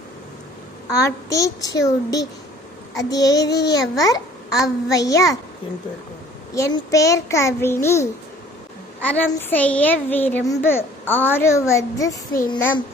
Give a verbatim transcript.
ஆத்திச்சூடி. அது எழுதியவர் ஔவையார். என் பேர் கவினி. அறம் செய்ய விரும்பு, ஆறுவது சினம்.